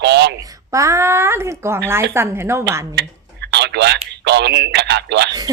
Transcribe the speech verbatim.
กองป้าคือกองลายสั่นให้น้องหวานนี่เอาตัวกองมันกระคักตัว